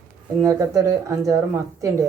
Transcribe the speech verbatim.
ഇങ്ങനത്തെ ഒരു അഞ്ചാറ് മത്തി ഉണ്ട്.